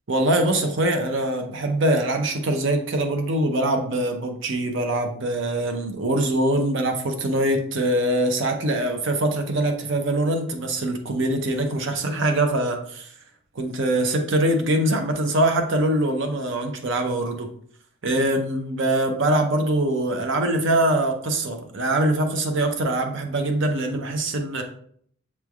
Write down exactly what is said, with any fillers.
والله بص يا اخويا، انا بحب العاب الشوتر زيك كده برضو. بلعب ببجي، بلعب وورزون، بلعب فورتنايت. آه، ساعات لا- في فتره كده لعبت فيها فالورنت، بس الكوميونتي هناك مش احسن حاجه، فكنت سبت ريد جيمز عامه، سواء حتى لول والله ما كنتش بلعبها برضو. آم، ب- بلعب برضو الالعاب اللي فيها قصه. الالعاب اللي فيها قصه دي اكتر العاب بحبها جدا، لان بحس ان